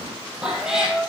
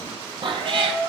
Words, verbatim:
(no speech)